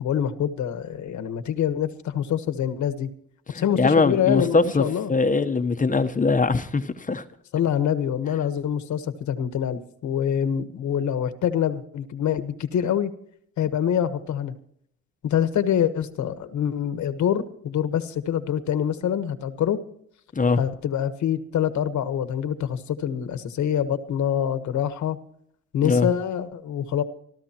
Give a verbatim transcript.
بقول لمحمود ده يعني لما تيجي نفتح مستوصف زي الناس دي، وتصحى يا مستشفى كبيره عم يعني ما ما شاء مستوصف الله. ايه اللي مئتين ألف ده يا عم؟ صلى على النبي، والله العظيم مستوصف فتح مئتين ألف و... ولو احتاجنا بالك- بالكتير قوي هيبقى مية احطها انا. انت هتحتاج ايه يا اسطى؟ م- دور دور بس كده، الدور التاني مثلا هتأجره. اه. هتبقى فيه تلات أربع أوض، هنجيب التخصصات الأساسية: بطنة، جراحة، اه. نساء، وخلاص.